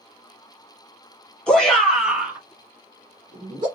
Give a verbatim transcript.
Hoo-yah!